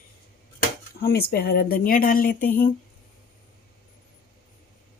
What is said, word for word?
हम इस पे हरा धनिया डाल लेते हैं।